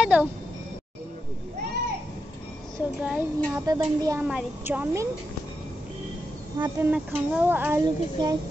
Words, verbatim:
दो। So guys यहाँ पे बन रही है हमारी चाउमीन। वहाँ पे मैं खाऊंगा वो आलू की फ्राई।